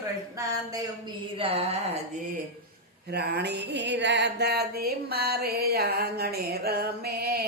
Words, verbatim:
કૃષ્ણદેવ બિરાજે રાણી રાધાજી મારે આંગણે રમે.